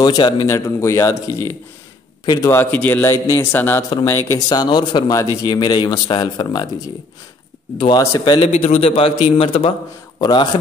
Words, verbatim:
दो चार मिनट उनको याद कीजिए, फिर दुआ कीजिए अल्लाह इतने एहसानात फरमाए कि एहसान और फरमा दीजिए, मेरा ये मसला हल फरमा दीजिए। दुआ से पहले भी दरूद पाक तीन मरतबा और आखिर